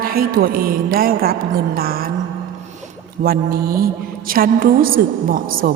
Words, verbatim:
ให้ตัวเองได้รับเงินล้านวันนี้ฉันรู้สึกเหมาะสม